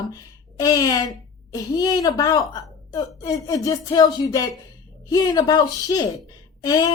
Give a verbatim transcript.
And he ain't about, it, it just tells you that he ain't about shit. And